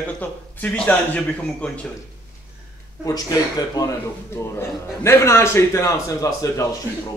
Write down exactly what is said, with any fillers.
Jako to přivítání, že bychom ukončili. Počkejte, pane doktore, nevnášejte nám sem zase další problém.